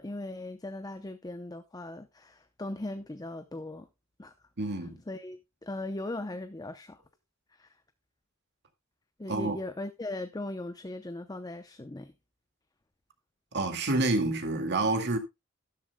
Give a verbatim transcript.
因为加拿大这边的话，冬天比较多，嗯，所以呃游泳还是比较少，也也哦而且这种泳池也只能放在室内。哦，室内泳池，然后是